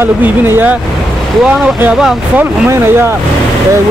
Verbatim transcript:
lagu iibinayaa waana waxyaabaha fool xumeynaya